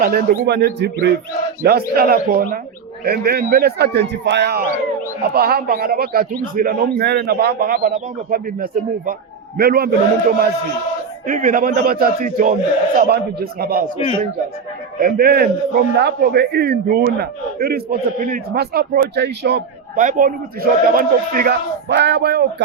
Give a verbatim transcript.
talento kuba ne-debrief la sihlala khona and then mele si-identifya abahamba ngalabagada umzila nomngcele nabahamba ngapha nabahamba phambili nasemuva mele uhambe nomuntu omaziyo. Even abantu abathatha ithombe asabantu nje singabazi strangers. And then from lapho ke induna irresponsibility must approach ishop bayibona ukuthi ishop abantu bokufika baya bayo